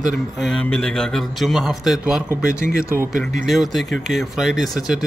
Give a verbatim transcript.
मिलेगा। अगर जुम्मा हफ्ते इतवार को भेजेंगे तो फिर डिले होते हैं क्योंकि फ्राइडे सैटरडे